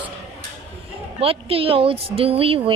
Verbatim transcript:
What clothes do we wear?